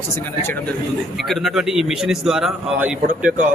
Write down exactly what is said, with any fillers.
Processing అనేది చేయడం జరుగుతుంది. ఇక్కడ ఉన్నటువంటి ఈ మిషన్స్ ద్వారా ఈ ప్రొడక్ట్ యొక్క